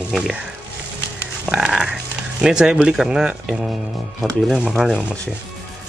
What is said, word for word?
Ini dia. Wah, ini saya beli karena yang Hot Wheels yang mahal ya mas ya.